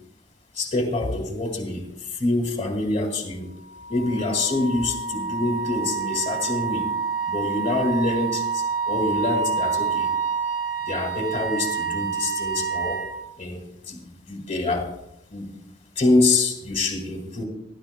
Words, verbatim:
step out of what may feel familiar to you. Maybe you are so used to doing things in a certain way, but you now learned or you learned that okay, there are better ways to do these things, or eh, you- there are things you should improve